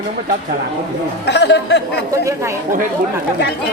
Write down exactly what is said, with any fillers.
น้องมาจับฉลากผมตัวเยอะไงโอเคบุญ